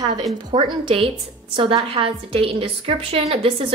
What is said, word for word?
have important dates. So that has date and description. This is